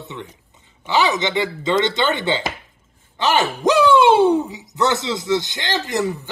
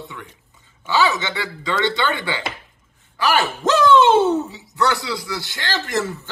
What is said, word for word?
three. All right, we got that Dirty thirty back. All right, woo! Versus the champion